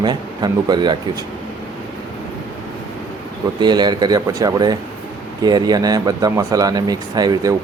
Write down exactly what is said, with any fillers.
મેં ઠંડુ કરી રાખ્યું છે. તો તેલ એડ કર્યા પછી આપણે કેરી અને બધા મસાલાને મિક્સ થાય એવી રીતે